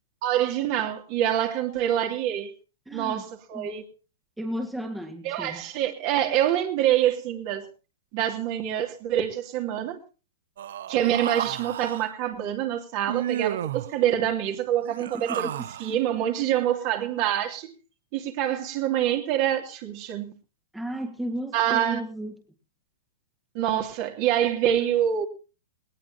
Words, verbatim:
A original. E ela cantou Hilarie. Nossa, foi emocionante. Eu achei, é, eu lembrei assim das, das manhãs durante a semana, que a minha irmã, a gente montava uma cabana na sala, pegava todas as cadeiras da mesa, colocava um cobertor por cima, um monte de almofada embaixo e ficava assistindo a manhã inteira Xuxa. Ai, que gostoso. Ah, nossa, e aí veio